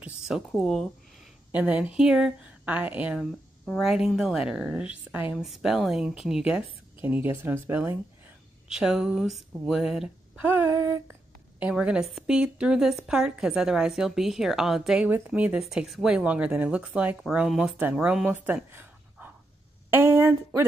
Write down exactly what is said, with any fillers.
Just so cool. And then here I am writing the letters. I am spelling, can you guess? Can you guess what I'm spelling? Chosewood Park. And we're gonna speed through this part because otherwise you'll be here all day with me. This takes way longer than it looks like. We're almost done, we're almost done. And we're